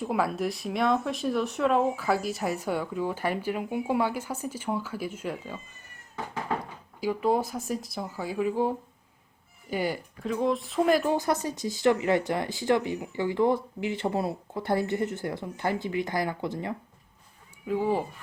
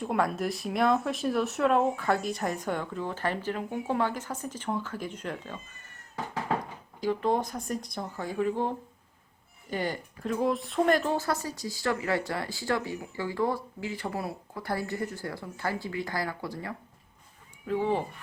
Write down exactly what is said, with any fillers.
주고 만드시면 훨씬 더 수월하고 각이 잘 서요. 그리고 다림질은 꼼꼼하게 사 센티미터 정확하게 해주셔야 돼요. 이것도 사 센티미터 정확하게. 그리고 예 그리고 소매도 사 센티미터 시접이라 했잖아요. 시접이 여기도 미리 접어놓고 다림질 해주세요. 전 다림질 미리 다 해놨거든요. 그리고